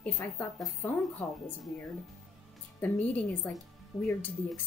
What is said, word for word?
If I thought the phone call was weird, the meeting is like weird to the